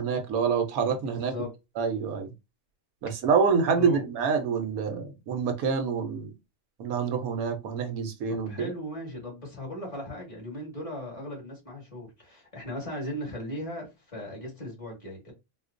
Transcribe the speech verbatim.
هناك لو لو اتحركنا هناك. بالظبط. ايوه ايوه، بس الاول نحدد ولو الميعاد وال... والمكان وال... واللي هنروح هناك وهنحجز فين طب والدنيا. حلو ماشي. طب بس هقول لك على حاجة، اليومين دول اغلب الناس معاها شغل. احنا مثلا عايزين نخليها في اجازة الاسبوع الجاي.